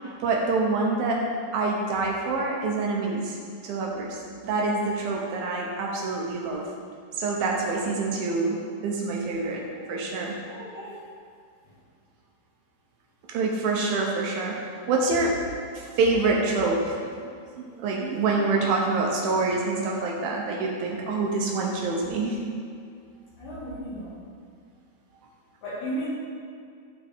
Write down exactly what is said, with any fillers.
But the one that I die for is enemies to lovers. That is the trope that I absolutely love. So that's why season two is my favorite, for sure. Like, for sure, for sure. What's your favorite trope? Like, when we're talking about stories and stuff like that, that you'd think, oh, this one kills me. I don't really know. But you mean